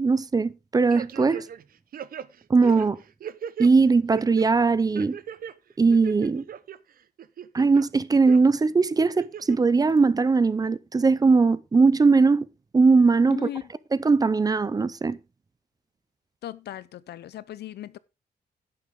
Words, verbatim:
no sé, pero después como ir y patrullar y y ay, no sé, es que no sé ni siquiera sé si podría matar un animal. Entonces, es como mucho menos un humano, por más Uy, que esté contaminado, no sé. total, total. O sea, pues sí, me